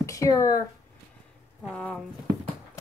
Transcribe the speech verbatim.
pure um,